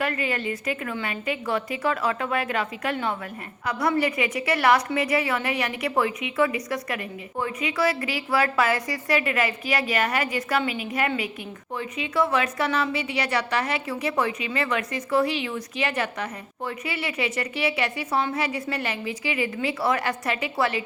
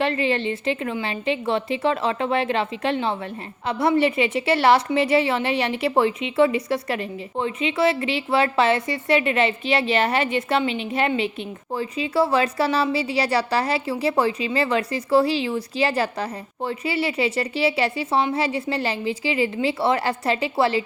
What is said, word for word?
Historical, realistic, romantic, Gothic और autobiographical novel हैं। अब हम लिटरेचर के लास्ट मेजर जॉनर यानी कि पोइट्री को डिस्कस करेंगे। पोइट्री को एक ग्रीक वर्ड पायोसिस से डिराइव किया गया है जिसका मीनिंग है मेकिंग। पोइट्री को वर्ड्स का नाम भी दिया जाता है क्योंकि पोइट्री में वर्सेस को ही यूज किया जाता है। पोइट्री लिटरेचर की एक ऐसी फॉर्म है जिसमें लैंग्वेज की रिदमिक और एस्थेटिक क्वालिटी